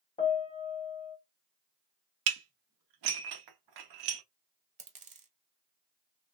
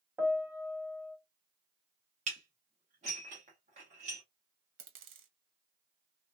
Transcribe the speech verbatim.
(no speech)